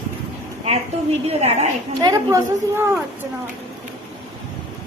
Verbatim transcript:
এত ভিডিও দাঁড়া এখানে এটা প্রসেসিং হচ্ছে না।